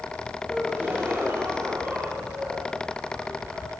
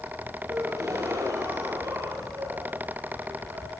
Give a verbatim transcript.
(no speech)